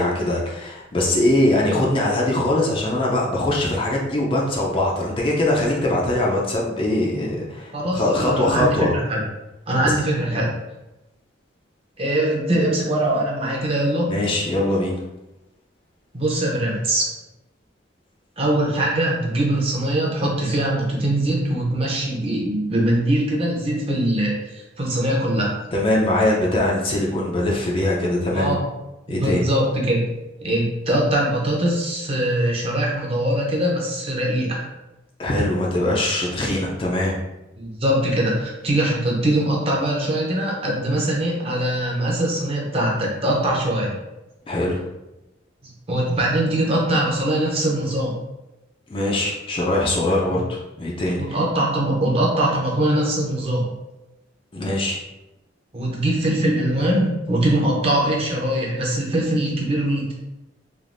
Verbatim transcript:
كده، بس ايه يعني خدني على الهادي خالص عشان انا بقى بخش في الحاجات دي وبنسى وبعطل. انت كده كده خليك تبعتها لي على الواتساب ايه، خ- خلاص خطوة انا عندي فكره خطوة. حلوه. انا عندي فكره حلوه. إيه، ت- امسك ورقه وقلم معايا كده يلا. ماشي يلا بينا. بص يا برنس، اول حاجه بتجيب الصينيه تحط فيها نقطتين زيت وتمشي بإيه؟ بمنديل كده الزيت في ال- في الصينيه كلها. تمام، معايا البتاع السيليكون بلف بيها كده، تمام. اه ايه تاني؟ بالظبط كده. إيه، تقطع البطاطس آه، شرايح مدوره كده بس رقيقه. حلو، ما تبقاش تخينة، تمام. بالظبط كده. تيجي حط تيجي مقطع بقى شويه كده قد مثلا ايه على مقاس الصينيه بتاعتك، تقطع شويه. حلو. وبعدين تيجي تقطع بصلايه نفس النظام. ماشي، شرايح صغيرة برضو، ايه تاني؟ وتقطع طم... وتقطع طماطمايه نفس النظام. ماشي. وتجيب فلفل الوان وتيجي مقطعه ايه شرايح، بس الفلفل الكبير